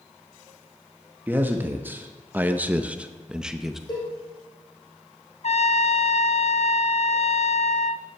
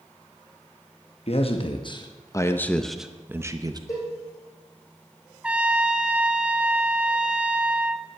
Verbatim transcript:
She hesitates. I insist, and she gives